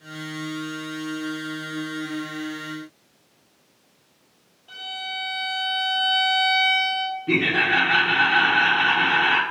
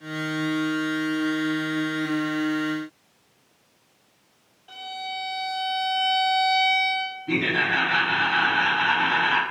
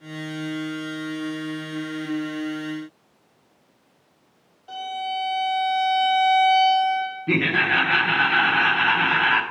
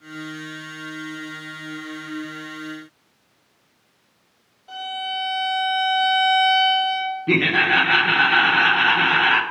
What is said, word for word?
(no speech)